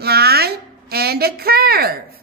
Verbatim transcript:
line, and a curve.